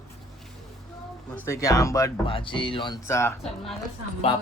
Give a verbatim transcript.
मस्त की आंबट भाजी, लोणचा,